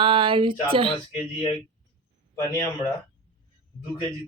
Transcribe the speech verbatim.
আর চার পাঁচ কেজি পানি আমরা দু কেজি